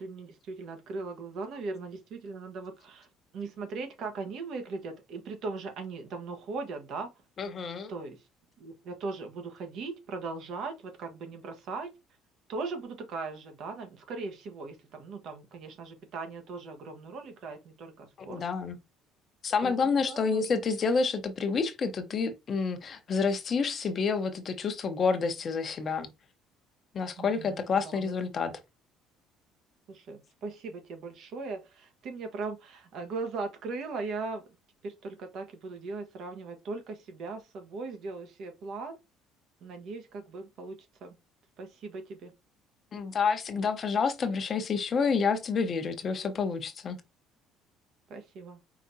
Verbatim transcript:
Ты мне действительно открыла глаза, наверное. Действительно, надо вот не смотреть, как они выглядят. И при том же они давно ходят, да? Мгм. То есть я тоже буду ходить, продолжать, вот как бы не бросать. Тоже буду такая же, да, нав- скорее всего, если там, ну там, конечно же, питание тоже огромную роль играет, не только спорт. Да. Самое Поэтому главное, что да. если ты сделаешь это привычкой, то ты м, взрастишь в себе вот это чувство гордости за себя. Насколько это Мгм. классный Да. результат. Слушай, спасибо тебе большое. Ты мне прям э, глаза открыла. Я теперь только так и буду делать, сравнивать только себя с собой. Сделаю себе план. Надеюсь, как бы получится. Спасибо тебе. М, Да, всегда, пожалуйста, обращайся еще, и я в тебя верю, у тебя все получится. Спасибо.